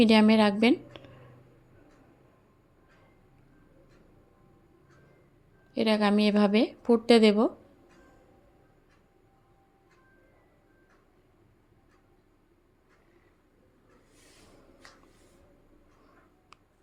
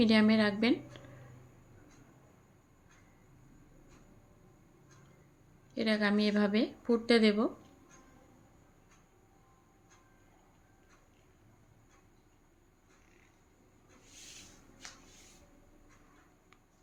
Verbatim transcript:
মিডিয়ামে রাখবেন। এটাকে আমি এভাবে ফুটতে দেব।